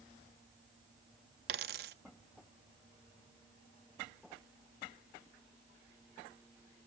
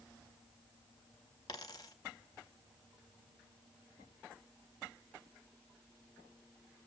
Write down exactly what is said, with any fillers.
(no speech)